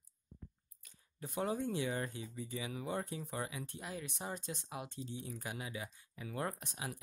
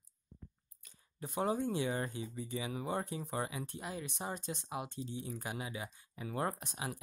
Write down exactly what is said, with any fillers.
The following year, he began working for N T I Researches Ltd in Canada, and worked as an